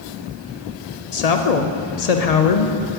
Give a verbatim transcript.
Several, said Howard.